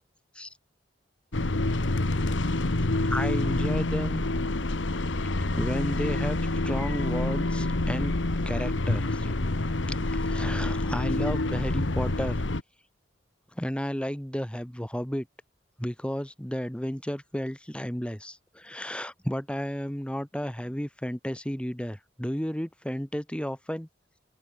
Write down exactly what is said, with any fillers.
I enjoy them when they have strong worlds and characters. I love Harry Potter and I like the Hab- Hobbit because the adventure felt timeless. But I am not a heavy fantasy reader. Do you read fantasy often?